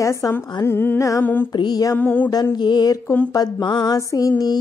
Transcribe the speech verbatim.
பாயசம் அன்னமும் பிரியமுடன் ஏற்கும் பத்மாசினி